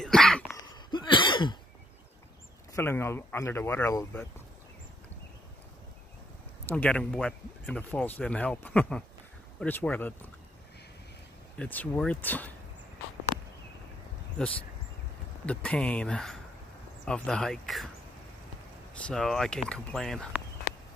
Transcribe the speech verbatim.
Feeling under the weather a little bit. Getting wet in the falls didn't help. But it's worth it. It's worth this, the pain of the hike. So I can't complain.